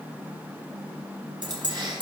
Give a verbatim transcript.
(no speech)